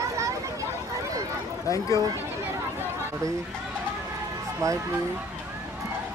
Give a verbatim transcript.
Thank you. Ready? Smile please.